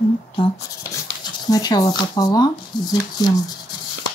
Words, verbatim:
Вот так. Сначала пополам, затем